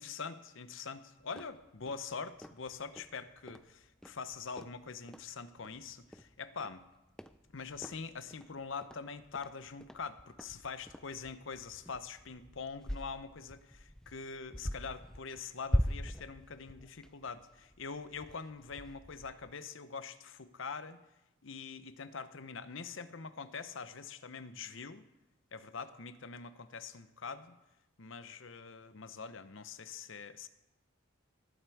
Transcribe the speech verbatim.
Interessante, interessante. Olha, boa sorte, boa sorte. Espero que, que faças alguma coisa interessante com isso. Epá, mas assim, assim por um lado também tardas um bocado, porque se vais de coisa em coisa, se fazes ping-pong, não há uma coisa que se calhar por esse lado haverias de ter um bocadinho de dificuldade. Eu, eu quando me vem uma coisa à cabeça, eu gosto de focar e, e tentar terminar. Nem sempre me acontece, às vezes também me desvio, é verdade, comigo também me acontece um bocado, mas, mas olha, não sei se é... Se